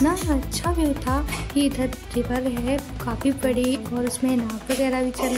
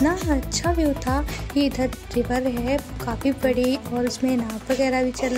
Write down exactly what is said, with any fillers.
इतना अच्छा व्यू था कि इधर रिवर है काफ़ी बड़ी और उसमें नाव वगैरह भी चल